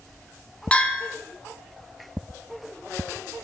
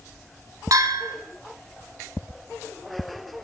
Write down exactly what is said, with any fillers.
(no speech)